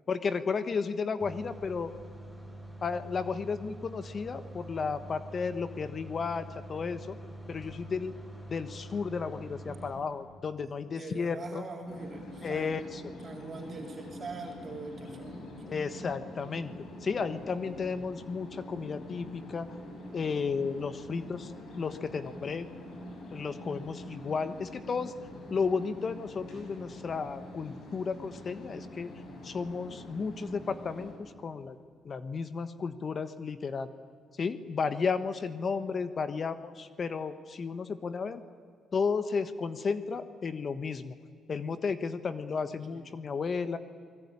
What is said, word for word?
Porque recuerdan que yo soy de La Guajira, pero ah, La Guajira es muy conocida por la parte de lo que es Riohacha, todo eso, pero yo soy del, del sur de La Guajira, o sea, para abajo, donde no hay desierto. Eso. Exactamente. Sí, ahí también tenemos mucha comida típica. Eh, los fritos, los que te nombré, los comemos igual. Es que todos, lo bonito de nosotros, de nuestra cultura costeña, es que somos muchos departamentos con la- las mismas culturas literal. ¿Sí? Variamos en nombres, variamos, pero si uno se pone a ver, todo se concentra en lo mismo. El mote de queso también lo hace mucho mi abuela.